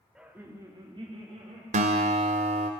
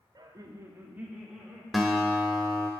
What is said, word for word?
(no speech)